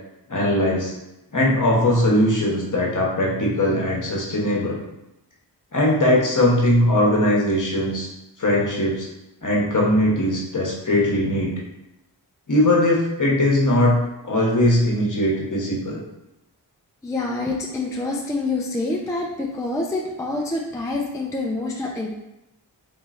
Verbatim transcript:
analyze, and offer solutions that are practical and sustainable. And that's something organizations, friendships, and communities desperately need, even if it is not always immediate visible. Yeah, it's interesting you say that because it also ties into emotional